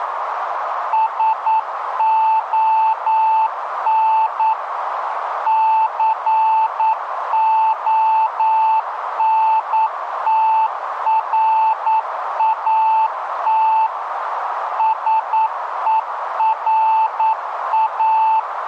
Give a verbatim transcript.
(no speech)